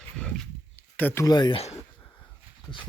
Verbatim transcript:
te tuleje.